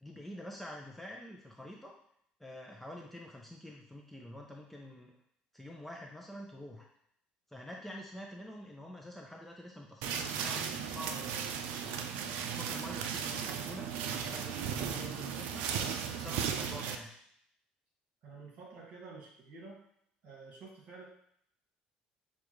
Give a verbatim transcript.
دي بعيده بس عن الرفاعل في الخريطه، آه، حوالي مئتين وخمسين كيلو ثلاثمئة كيلو، اللي هو انت ممكن في يوم واحد مثلا تروح. فهناك يعني سمعت منهم ان هم اساسا لحد دلوقتي لسه متاخرين انا من فتره كده مش كبيره آه، شفت فعلا